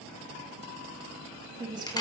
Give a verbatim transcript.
It was